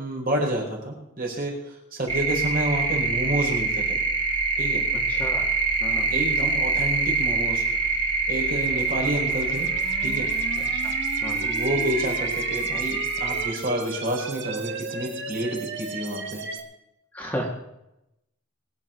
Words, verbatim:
उम, बढ़ जाता था। जैसे सर्दियों के समय वहाँ पे मोमोज़ मिलते थे, ठीक है? अच्छा, हाँ। एकदम ऑथेंटिक मोमोज़। एक नेपाली अंकल थे, ठीक है? अच्छा, हाँ, हाँ। वो बेचा करते थे भाई, आप विश्वा विश्वास नहीं करोगे कितनी प्लेट बिकती थी वहाँ पे।